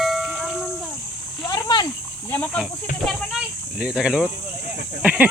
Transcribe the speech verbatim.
Si Arman, si Arman. Diyan mo kang pusit si Arman ay. Dili ta kadot.